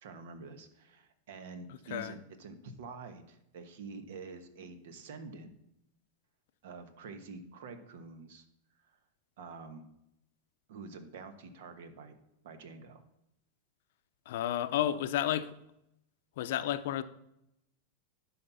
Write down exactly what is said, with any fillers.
trying to remember this. And okay. he's, it's implied that he is a descendant of Crazy Craig Coons, um, who is a bounty targeted by, by Django. Uh, oh, was that like, was that like one of,